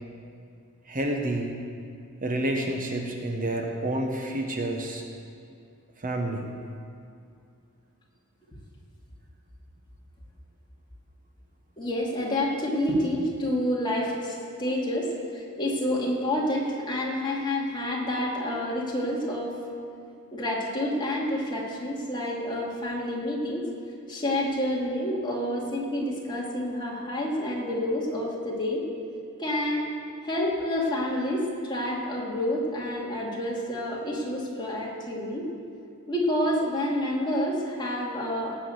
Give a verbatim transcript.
healthy relationships in their own features family. Yes, adaptability to life stages is so important, and I have had that uh, rituals of gratitude and reflections like uh, family meetings, shared journaling, or simply discussing the highs and the lows of the day can help the families track a growth and address uh, issues proactively because when members have uh,